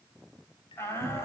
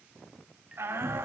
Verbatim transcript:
Ah.